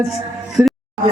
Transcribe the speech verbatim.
Shri